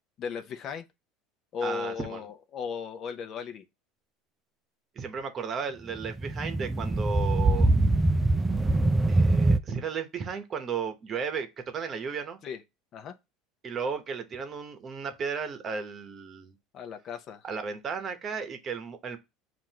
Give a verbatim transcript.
de Left Behind o, ah, sí, bueno. o, o el de Duality. Y siempre me acordaba del, del Left Behind de cuando... Eh, si era Left Behind cuando llueve, que tocan en la lluvia, ¿no? Sí, ajá. Y luego que le tiran un, una piedra al, al... a la casa. A la ventana acá y que el, el